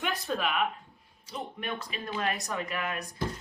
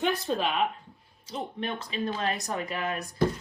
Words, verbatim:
press for that. Oh, milk's in the way, sorry guys.